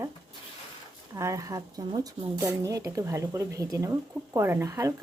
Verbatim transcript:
আর half চামচ মুগ ডাল নিয়ে এটাকে ভালো করে ভেজে নেব, খুব কড়া না, হালকা